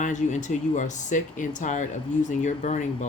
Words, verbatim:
you until you are sick and tired of using your burning bulb